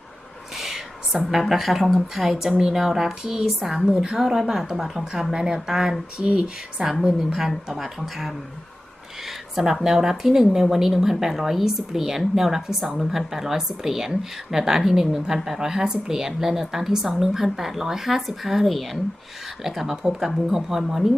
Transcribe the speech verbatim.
สำหรับราคาทองคำไทยจะมีแนวรับที่ สามหมื่นห้าร้อย บาทต่อบาททองคำและแนวต้านที่ สามหมื่นหนึ่งพัน ต่อบาททองคำสำหรับแนวรับที่หนึ่งในวันนี้ หนึ่งพันแปดร้อยยี่สิบ เหรียญแนวรับที่สอง หนึ่งพันแปดร้อยสิบ เหรียญแนวต้านที่หนึ่ง หนึ่งพันแปดร้อยห้าสิบ เหรียญและแนวต้านที่สอง หนึ่งพันแปดร้อยห้าสิบห้า เหรียญและกลับมาพบกับบุญของพร Morning